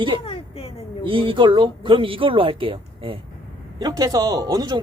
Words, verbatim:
이게 이, 이걸로? 그럼 이걸로 할게요. 예. 이렇게 해서 어느 정도